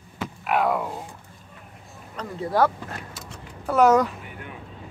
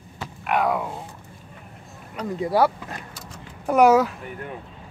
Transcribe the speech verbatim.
Oh, let me get up. Hello. How you doing?